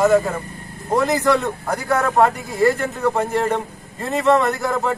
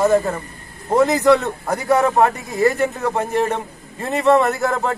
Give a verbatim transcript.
బాధాకరం. పోలీసు వాళ్ళు అధికార పార్టీకి ఏజెంట్లుగా పనిచేయడం, యూనిఫామ్ అధికార పార్టీ